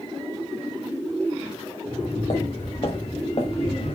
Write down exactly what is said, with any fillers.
(no speech)